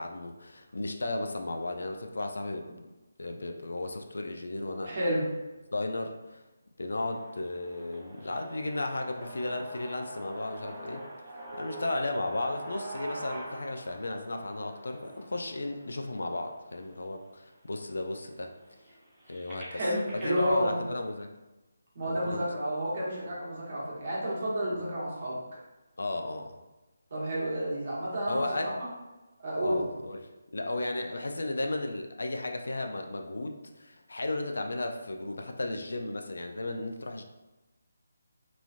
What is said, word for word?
انه بنشتغل مثلا مع بعض. يعني انا في واحد صاحبي ب- ب- هو سوفت وير انجينير وانا حلو. ديزاينر. بنقعد آه، ساعات بيجي لنا حاجه فريلانس مع بعض مش عارف ايه، بنشتغل عليها مع بعض. في نص ايه مثلا في حاجه مش فاهمينها عايزين نعرف عنها اكتر، نخش ايه نشوفهم مع بعض، فاهم اللي هو بص ده بص ده إيه وهكذا. حلو فدي حلو اللي هو قوي. هتبقى مذاكره. ما هو ده مذاكره، اه هو كده بيشجعك على المذاكره على فكره، يعني انت بتفضل المذاكره مع اصحابك. اه اه. طب حلو، ده لذيذ عامه. انا هو أ... الصراحه اه اقول. قول. لا هو يعني بحس ان دايما ال... اي حاجه فيها م- مجهود حلو ان انت تعملها في جروب، حتى للجيم مثلا. يعني دايما ان انت تروح